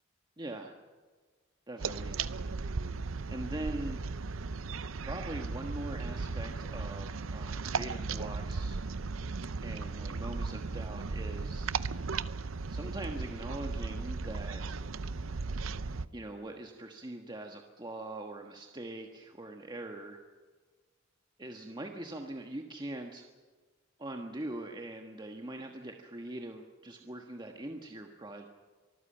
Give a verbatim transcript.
Yeah, definitely. And then probably one more aspect of um, creative blocks and like moments of doubt is sometimes acknowledging that you know what is perceived as a flaw or a mistake or an error is might be something that you can't undo, and uh, you might have to get creative just working that into your project